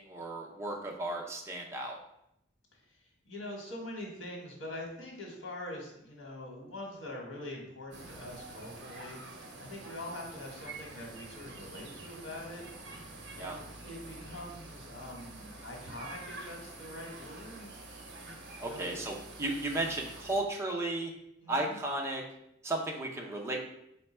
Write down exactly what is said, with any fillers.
or work of art stand out? You know, so many things, but I think as far as, you know, ones that are really important to us culturally, I think we all have to have something that we sort of relate to about it. Yeah. And it becomes um, iconic, if that's the right word. Okay, so you, you mentioned culturally, Mhm. iconic, something we can relate